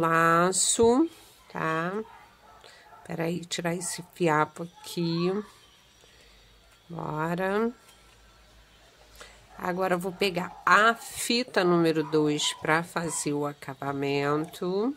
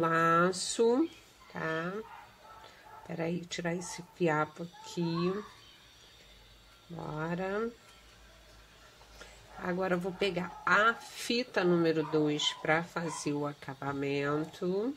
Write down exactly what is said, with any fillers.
laço, tá? Peraí, tirar esse fiapo aqui. Bora. Agora, eu vou pegar a fita número dois pra fazer o acabamento.